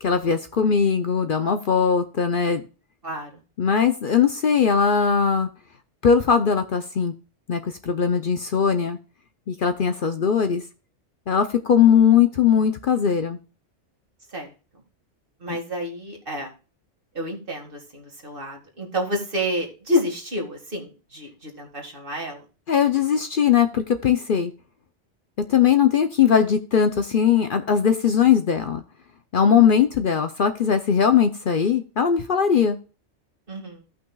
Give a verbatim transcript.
que ela viesse comigo, dar uma volta, né. Claro. Mas eu não sei, ela pelo fato dela estar assim, né, com esse problema de insônia, e que ela tem essas dores, ela ficou muito, muito caseira. Certo. Mas aí é, eu entendo, assim, do seu lado. Então você desistiu, assim, de de tentar chamar ela? É, eu desisti, né, porque eu pensei: "Eu também não tenho que invadir tanto, assim, a as decisões dela. É o momento dela, se ela quisesse realmente sair, ela me falaria". Uhum.